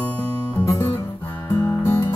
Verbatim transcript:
(no speech)